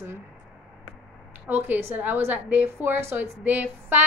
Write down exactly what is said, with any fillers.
Okay, so I was at day four, so it's day five.